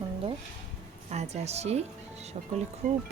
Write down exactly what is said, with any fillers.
সুন্দর। আজ আসি, সকলে খুব